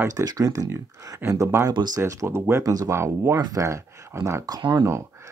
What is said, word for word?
Christ that strengthen you. And the Bible says, for the weapons of our warfare are not carnal,